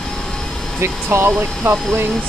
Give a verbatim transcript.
Victaulic couplings.